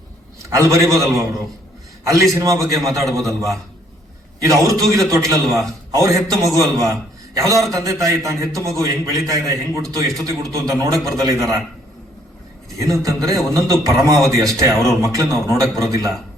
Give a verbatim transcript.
ಅಲ್ಲಿ ಬರೀಬೋದಲ್ವಾ ಅವರು, ಅಲ್ಲಿ ಸಿನಿಮಾ ಬಗ್ಗೆ ಮಾತಾಡ್ಬೋದಲ್ವಾ? ಇದು ಅವ್ರು ತೂಗಿದ ತೊಟ್ಲಲ್ವಾ, ಅವ್ರ ಹೆತ್ತ ಮಗು ಅಲ್ವಾ? ಯಾವ್ದಾದ್ರು ತಂದೆ ತಾಯಿ ತಾನು ಹೆತ್ತ ಮಗು ಹೆಂಗ್ ಬೆಳೀತಾ ಇದೆ, ಹೆಂಗ್ ಹುಡ್ತು, ಎಷ್ಟೊತ್ತಿಗೆ ಹುಡ್ತು ಅಂತ ನೋಡಕ್ ಬರ್ದಲ್ಲ ಇದಾರ? ಏನಂತಂದ್ರೆ ಒಂದೊಂದು ಪರಮಾವಧಿ ಅಷ್ಟೇ, ಅವ್ರವ್ರ ಮಕ್ಳನ್ನ ಅವ್ರು ನೋಡಕ್ ಬರೋದಿಲ್ಲ.